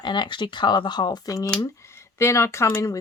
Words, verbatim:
and actually colour the whole thing in. Then I come in with